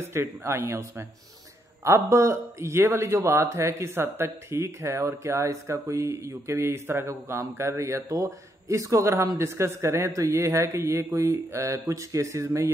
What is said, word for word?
State आई हैं उसमें। अब ये वाली जो बात है कि हद तक ठीक है और क्या इसका कोई यूके भी इस तरह का कोई काम कर रही है, तो इसको अगर हम डिस्कस करें तो ये है कि ये कोई आ, कुछ केसेस में